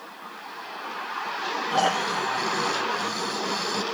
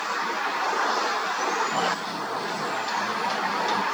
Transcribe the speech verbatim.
(no speech)